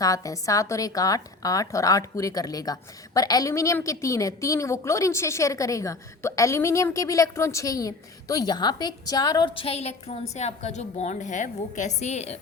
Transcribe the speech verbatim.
सात है, सात और एक आठ, आठ और आठ पूरे कर लेगा। पर एल्यूमिनियम के तीन है, तीन वो क्लोरीन से शेयर करेगा, तो एल्यूमिनियम के भी इलेक्ट्रॉन छः ही हैं। तो यहाँ पे चार और छः इलेक्ट्रॉन से आपका जो बॉन्ड है वो कैसे